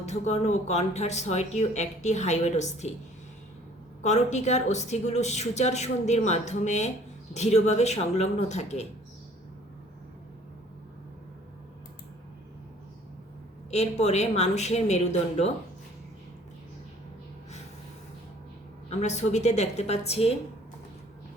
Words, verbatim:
মধ্যকর্ণ ও কণ্ঠার ছয়টি একটি হাইওয়েড অস্থি। করটিকার অস্থিগুলো সূচার সন্ধির মাধ্যমে দৃঢ়ভাবে সংলগ্ন থাকে। এরপরে মানুষের মেরুদণ্ড আমরা ছবিতে দেখতে পাচ্ছি।